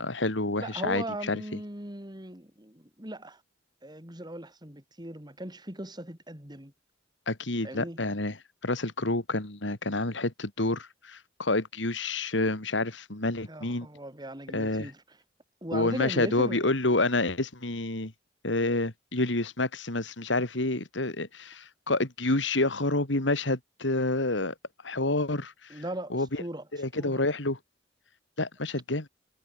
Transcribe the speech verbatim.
حلو، لأ وِحِش، عادي، هو مش عارف إيه؟ امم لأ، الجزء الأول أحسن بكتير، ما كانش في قصة تتقدّم، أكيد لأ، فاهمني؟ يعني Russell Crowe كان كان عامل حتة دور قائد جيوش، مش عارف ملك يا مين. خرابي على آه، جلاديتور! وعلى فكرة والمشهد وهو جلاديتور بيقول له أنا اسمي آه، يوليوس ماكسيمس، مش عارف إيه، قائد جيوش، يا خرابي المشهد، آه، حوار لا، لأ وهو أسطورة، بيعمل كده أسطورة. ورايح له. لا، مشهد جامد.